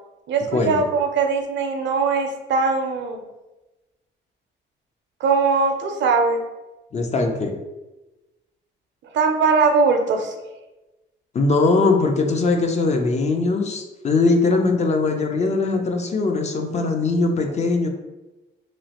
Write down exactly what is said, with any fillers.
Yo he escuchado Bueno, como que Disney no es tan, como tú sabes, ¿no están qué? tan para adultos. No, porque tú sabes que eso de niños, literalmente la mayoría de las atracciones son para niños pequeños.